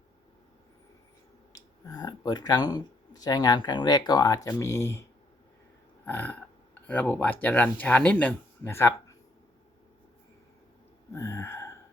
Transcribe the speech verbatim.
เปิดครั้งใช้งานครั้งแรกก็อาจจะมีระบบอาจจะรันช้านิดหนึ่งนะครับ